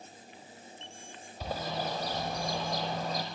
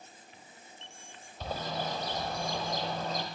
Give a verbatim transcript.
(no speech)